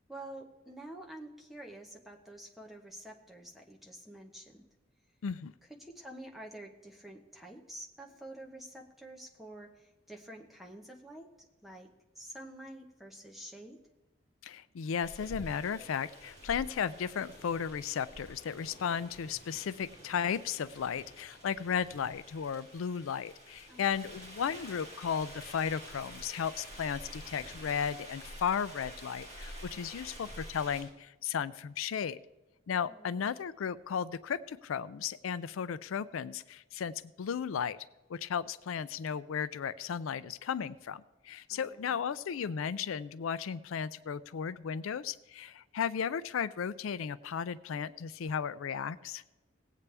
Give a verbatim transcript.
Well, now I'm curious about those photoreceptors that you just mentioned. Mhm. Could you tell me, are there different types of photoreceptors for different kinds of light, like sunlight versus shade? Yes, as a matter of fact, plants have different photoreceptors that respond to specific types of light, like red light or blue light. And one group called the phytochromes helps plants detect red and far red light, which is useful for telling sun from shade. Now, another group called the cryptochromes and the phototropins sense blue light, which helps plants know where direct sunlight is coming from. So Uh-huh. now also you mentioned watching plants grow toward windows. Have you ever tried rotating a potted plant to see how it reacts?